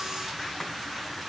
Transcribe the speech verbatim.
(no speech)